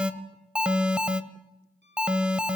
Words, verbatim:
(no speech)